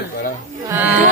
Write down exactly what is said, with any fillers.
Ah.